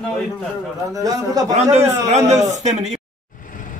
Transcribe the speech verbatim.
Yani burada randevu, randevu sistemini